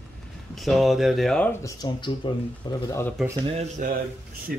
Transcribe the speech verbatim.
So there they are, the stormtrooper and whatever the other person is. Uh, see